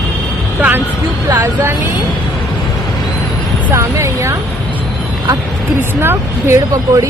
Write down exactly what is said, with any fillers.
ટ્રાન્સક્યુ પ્લાઝાની સામે અહીંયા આ કૃષ્ણા ભેળ પકોડી